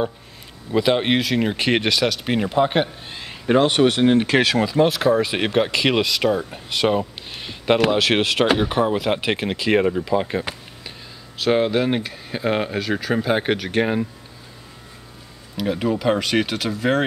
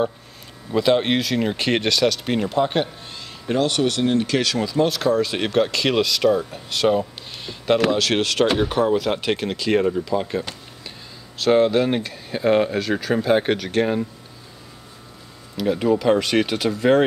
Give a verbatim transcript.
without using your key. It just has to be in your pocket. It also is an indication with most cars that you've got keyless start, so that allows you to start your car without taking the key out of your pocket. So then uh, as your trim package, again, you got dual power seats. It's a very